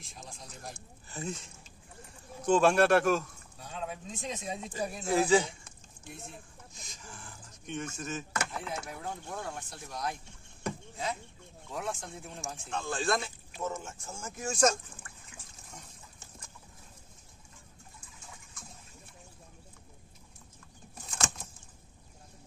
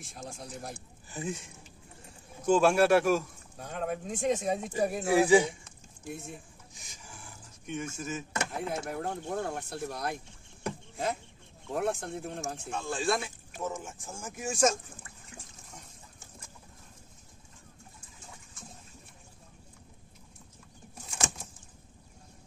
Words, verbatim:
শালা শালে ভাই কো ভাঙাটাকো ভাঙাটা ভাই নিচে গেছে গাড়ি একটু আগে এই যে এই যে কি হইছে রে আই ভাই ভাই ওটা বড় লাগছাল দে ভাই হ্যাঁ বড় লাগছাল দিতে মনে ভাঙছে আল্লাহ জানে বড় লাগছাল না কি হইছে